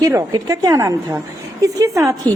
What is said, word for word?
कि रॉकेट का क्या नाम था। इसके साथ ही